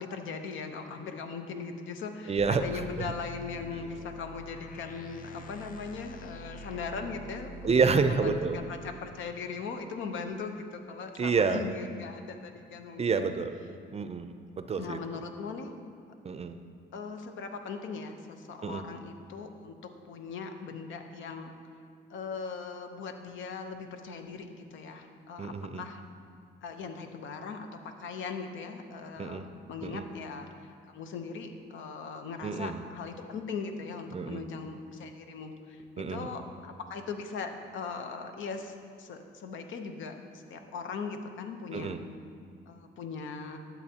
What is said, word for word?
Terjadi ya, nggak hampir nggak mungkin gitu. Justru Iya. seandainya benda lain yang bisa kamu jadikan, apa namanya, eee, sandaran gitu ya, Iya untuk iya, membangkitkan betul. rasa percaya dirimu, itu membantu gitu, kalau selama ini Iya. nggak ada tadi kan Iya, mungkin. betul. Mhm, betul Nah, sih itu. menurutmu nih, Mhm. eee, seberapa penting ya seseorang Mhm. itu untuk punya benda yang, eee, buat dia lebih percaya diri gitu ya? Eee, Mhm apakah, mhm. eee, ya entah itu barang atau pakaian gitu ya, eee, Mhm mengingat mhm. ya kamu sendiri, eee, ngerasa Mhm. hal itu penting gitu ya untuk Mhm. menunjang percaya dirimu. Itu Mhm. apakah itu bisa, eee, ya s se sebaiknya juga setiap orang gitu kan punya, Mhm. eee, punya